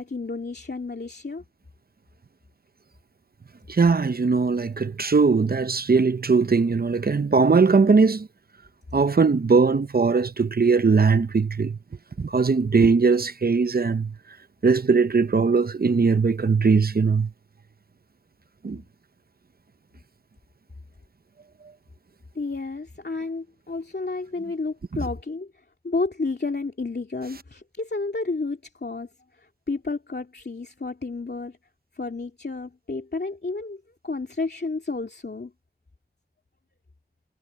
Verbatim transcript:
like Indonesia and Malaysia? Yeah, you know, like a true, that's really true thing, you know, like, and palm oil companies often burn forests to clear land quickly, causing dangerous haze and respiratory problems in nearby countries, you know. Yes, and also like when we look logging, both legal and illegal, is another huge cause. People cut trees for timber, furniture, paper, and even constructions also.